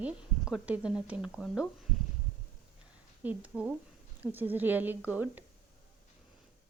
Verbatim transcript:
ಕೊಟ್ಟಿದ್ದನ್ನು ತಿನ್ಕೊಂಡು ಇದ್ವು, which is really good.